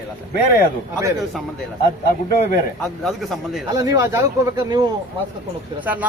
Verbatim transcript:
ಬೇರೆ ಅದು ಅದಕ್ಕೆ ಸಂಬಂಧ ಇಲ್ಲ, ಆ ಗುಡ್ಡವೇ ಬೇರೆ, ಅದಕ್ಕೆ ಸಂಬಂಧ ಇಲ್ಲ. ಅಲ್ಲ, ನೀವು ಆ ಜಾಗಕ್ಕೆ ಹೋಗ್ಬೇಕಾದ್ರೆ ನೀವು ಮಾಸ್ಕ್ ಹಾಕೊಂಡು ಹೋಗ್ತೀರಾ ಸರ್?